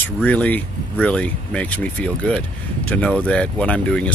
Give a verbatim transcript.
really, really makes me feel good to know that what I'm doing is